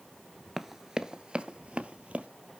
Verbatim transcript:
(no speech)